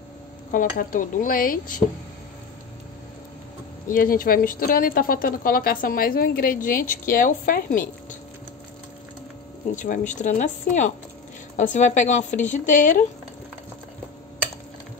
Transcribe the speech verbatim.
Colocar todo o leite. E a gente vai misturando e tá faltando colocar só mais um ingrediente, que é o fermento. A gente vai misturando assim, ó. Você vai pegar uma frigideira.